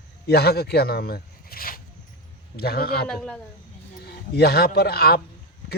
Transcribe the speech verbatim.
यहाँ का क्या नाम है? जहाँ आप यहाँ पर आप